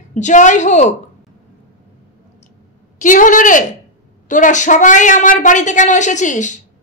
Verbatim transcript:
জয় হোক। কি হলো রে, তোরা সবাই আমার বাড়িতে কেন এসেছিস?